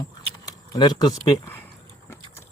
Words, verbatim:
വളരെ ക്രിസ്പി.